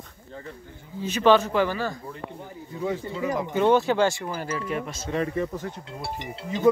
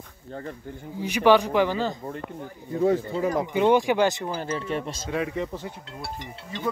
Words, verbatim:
ये पार्स को बना ग्रोथ थोड़ा ग्रोथ के बस रेड कैपस रेड कैपस ग्रोथ ठीक